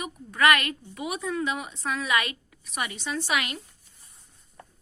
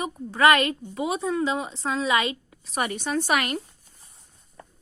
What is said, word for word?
look bright both in the sunlight sorry sunshine